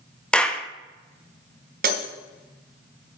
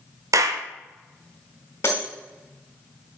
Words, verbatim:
(no speech)